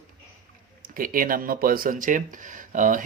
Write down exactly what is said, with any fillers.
કે એ નામનો પર્સન છે